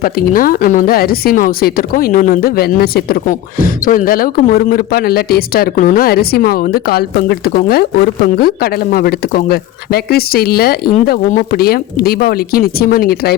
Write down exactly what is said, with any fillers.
பார்த்திங்கன்னா நம்ம வந்து அரிசி மாவு சேர்த்துருக்கோம், இன்னொன்று வந்து வெண்ணெய் சேர்த்துருக்கோம். ஸோ இந்த அளவுக்கு மொறுமொறுப்பாக நல்லா டேஸ்ட்டாக இருக்கணும்னா அரிசி மாவு வந்து கால் பங்கு எடுத்துக்கோங்க, ஒரு பங்கு கடலை மாவு எடுத்துக்கோங்க. பேக்கரி ஸ்டைலில் இந்த ஓமப்பொடியை தீபாவளிக்கு நிச்சயமாக நீங்கள் ட்ரை